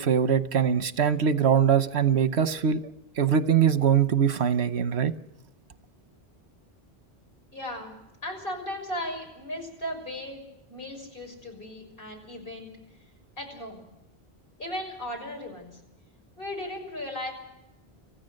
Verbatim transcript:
favorite can instantly ground us and make us feel everything is going to be fine again, right? Yeah, and sometimes I miss the way meals used to be an event at home, even ordinary ones. We didn't realize